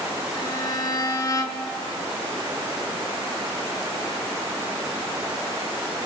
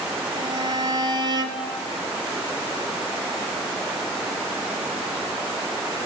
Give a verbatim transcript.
(no speech)